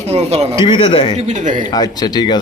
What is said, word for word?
টিভিতে দেখে? টিভিতে দেখে। আচ্ছা ঠিক আছে।